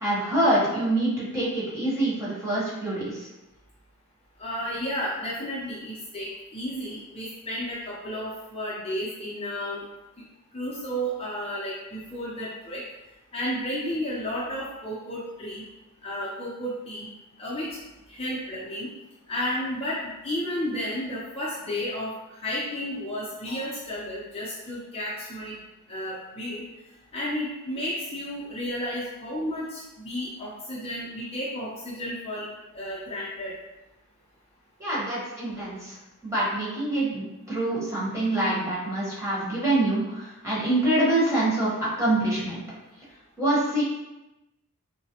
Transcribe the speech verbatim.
I've heard you need to take it easy for the first few days. Uh, yeah, definitely. It's take easy. We spent a couple of uh, days in um, Cu- Crusoe, uh, like before the trek, and drinking a lot of cocoa tree, uh, cocoa tea, uh, which helped me. And but even then, the first day of hiking was real struggle just to catch my uh, breath, and it makes you realize how much we oxygen we take oxygen for uh, granted. Yeah, that's intense. But making it through something like that must have given you an incredible sense of accomplishment. Was